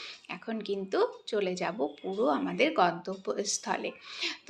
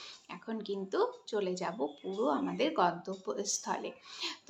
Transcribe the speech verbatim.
এখন কিন্তু চলে যাব পুরো আমাদের গন্তব্যস্থলে।